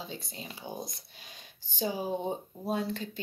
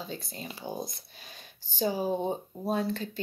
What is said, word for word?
of examples. So one could